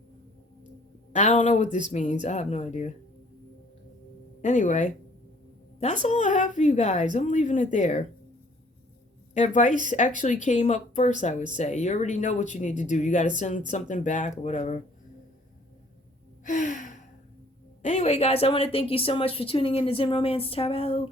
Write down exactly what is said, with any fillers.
I don't know what this means. I have no idea. Anyway, that's all I have for you guys. I'm leaving it there. Advice actually came up first, I would say. You already know what you need to do. You got to send something back or whatever. Anyway, guys, I want to thank you so much for tuning in to Zen Romance Tarot.